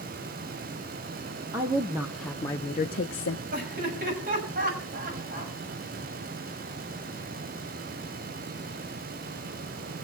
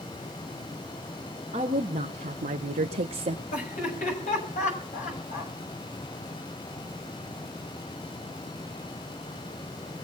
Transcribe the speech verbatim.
I would not have my reader take sip.